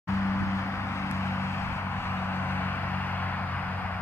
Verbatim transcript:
(no speech)